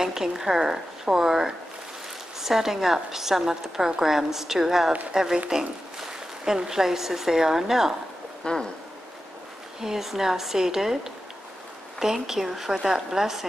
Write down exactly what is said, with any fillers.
thanking her for setting up some of the programs to have everything in place as they are now. Mm. He is now seated. Thank you for that blessing.